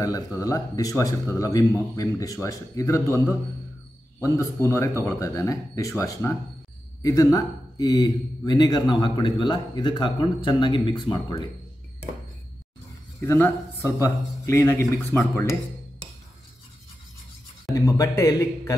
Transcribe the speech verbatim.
ಎಲ್ಲ ಇರ್ತದಲ್ಲ, dish wash ಇರ್ತದಲ್ಲ, ವಿಮ್ ವಿಮ್ ಡಿಶ್ ವಾಶ್, ಇದರದ್ದು ಒಂದು ಒಂದು ಸ್ಪೂನ್ವರೆಗೆ ತೊಗೊಳ್ತಾ ಇದ್ದೇನೆ ಡಿಶ್ ವಾಶ್ನ. ಇದನ್ನು ಈ ವೆನಿಗರ್ ನಾವು ಹಾಕ್ಕೊಂಡಿದ್ವಲ್ಲ ಇದಕ್ಕೆ ಹಾಕ್ಕೊಂಡು ಚೆನ್ನಾಗಿ ಮಿಕ್ಸ್ ಮಾಡಿಕೊಳ್ಳಿ. ಇದನ್ನು ಸ್ವಲ್ಪ ಕ್ಲೀನಾಗಿ ಮಿಕ್ಸ್ ಮಾಡಿಕೊಳ್ಳಿ. ನಿಮ್ಮ ಬಟ್ಟೆಯಲ್ಲಿ